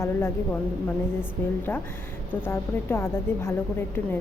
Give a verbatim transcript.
ভালো লাগে গন্ধ মানে যে স্মেলটা। তো তারপরে একটু আদা দিয়ে ভালো করে একটু